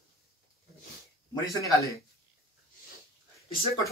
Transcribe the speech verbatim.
money से निकाले, इससे